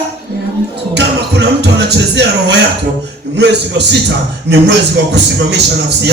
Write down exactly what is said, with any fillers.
Kama kuna mtu anachezea roho yako, mwezi wa sita ni mwezi wa kusimamisha nafsi yako.